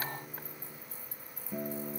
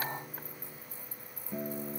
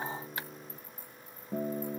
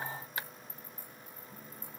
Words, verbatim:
(no speech)